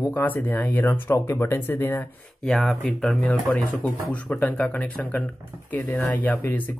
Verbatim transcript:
वो कहाँ से देना है, ये रन स्टॉप के बटन से देना है या फिर टर्मिनल पर इसे कोई पुश बटन का कनेक्शन करके देना है या फिर इसे